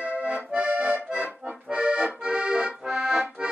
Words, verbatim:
(no speech)